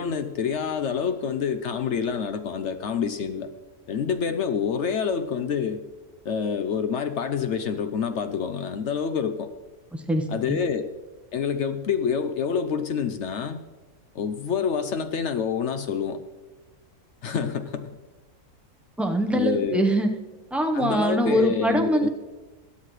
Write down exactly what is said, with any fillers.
ன்னு தெரியாத அளவுக்கு வந்து காமெடிலாம் நடக்கும். அந்த காமெடி சீன்ல. ரெண்டு பேருமே ஒரே அளவுக்கு வந்து அ ஒரு மாரி பார்ட்டிசிபேஷன் இருக்கும்னா பார்த்துக்கோங்களேன். அந்த அளவுக்கு இருக்கும். ஓ! சரி, அது சரி. எங்களுக்கு எப்படி எவ் எவ்வளோ புடிச்சிருந்துச்சுன்னா, ஒவ்வொரு வசனத்தையும் நாங்க ஒவ்வொன்னா சொல்லுவோம். ஓ! அந்த அது அளவுக்கு. ஆமா. அந்த ஆனா அளவுக்கு ஒரு படம் வந்து